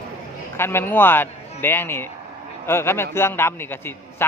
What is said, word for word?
คันแม่นงัวแดงนี่เออคันแม่นเครื่องดำนี่ก็สิ